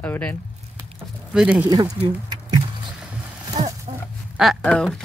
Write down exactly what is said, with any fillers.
Odin. But I love you. Uh-oh. Uh-oh.